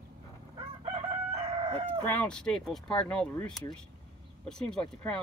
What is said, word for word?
Like the Crown Staples, pardon all the roosters, but it seems like the Crown